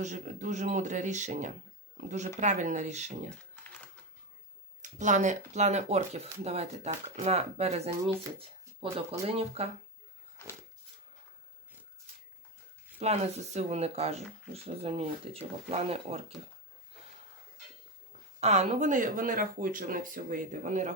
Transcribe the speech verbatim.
Дуже, дуже мудре рішення, дуже правильне рішення. Плани, плани орків, давайте так, на березень місяць Подоколинівка. Плани ЗСУ не кажу, ви ж розумієте чого, плани орків. А, ну вони, вони рахують, що в них все вийде, вони рахують.